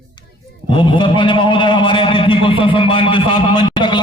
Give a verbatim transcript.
उप सरपंच महोदय हमारे अतिथि को सम्मान के साथ मंच तक